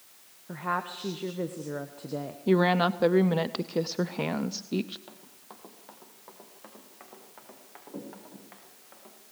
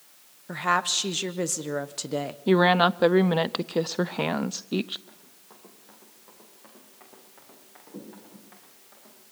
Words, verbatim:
Perhaps she's your visitor of today. He ran up every minute to kiss her hands, each